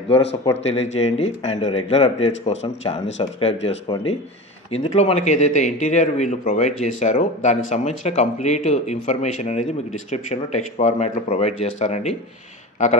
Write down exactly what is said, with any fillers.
ద్వారా సపోర్ట్ తెలియజేయండి and regular updates కోసం ఛానల్ని సబ్స్క్రైబ్ చేసుకోండి. ఇందులో మనకి ఏదైతే ఇంటీరియర్ వీళ్ళు ప్రొవైడ్ చేశారో దానికి సంబంధించిన కంప్లీట్ ఇన్ఫర్మేషన్ అనేది మీకు డిస్క్రిప్షన్లో టెక్స్ట్ ఫార్మాట్లో ప్రొవైడ్ చేస్తారండి. అక్కడ